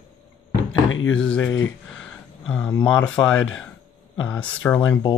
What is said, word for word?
and it uses a uh, modified uh, Sterling bolt.